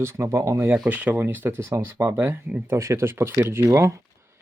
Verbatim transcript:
no bo one jakościowo niestety są słabe. To się też potwierdziło.